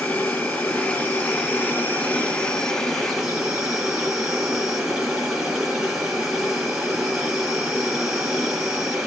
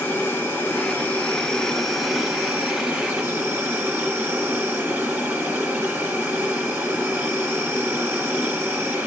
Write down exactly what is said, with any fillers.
(no speech)